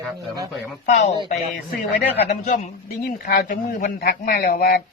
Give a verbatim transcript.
เฝ้าไปซื้อไว้เด้อค่ะท่านผู้ชมได้ยินข่าวจากมือเพิ่นทักมาแล้วว่า